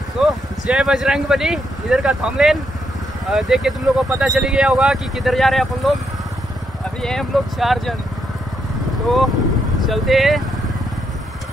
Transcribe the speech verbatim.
तो जय बजरंगबली। इधर का थंबनेल देख के तुम लोग को पता चल गया होगा कि किधर जा रहे हैं अपन लोग। अभी हैं हम लोग चार जन, तो चलते हैं।